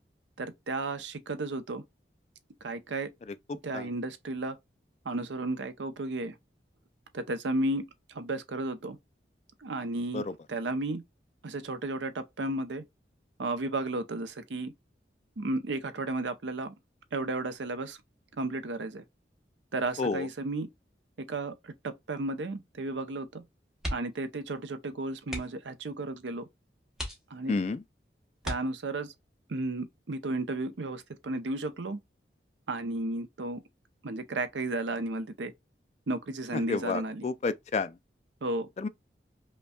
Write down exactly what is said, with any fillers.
तर त्या शिकतच होतो. काय-काय अरे खूप त्या छान. इंडस्ट्रीला अनुसरून काय-काय उपयोगी आहे. तर त्याचा मी अभ्यास करत होतो आणि बरोबर. त्याला मी अशा छोट्या-छोट्या टप्प्यांमध्ये अ, विभागलं होतं. जसं की अं, एक आठवड्यामध्ये आपल्याला एवढा-एवढा सिलेबस कंप्लीट करायचा आहे. तर असं हो. काहीसं मी एका टप्प्यामध्ये ते विभागलं होतं आणि ते ते छोटे-छोटे गोल्स मी माझे अचीव्ह करत गेलो आणि हं. त्यानुसारच अं, मी तो इंटरव्ह्यू व्यवस्थितपणे देऊ शकलो आणि तो म्हणजे क्रॅकही झाला आणि मला तिथे नोकरीची संधी अरे वाह! चालून आली. खूपच छान. हो. तर